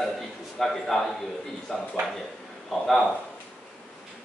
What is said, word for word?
地图，那给大家一个地理上的观念。好，那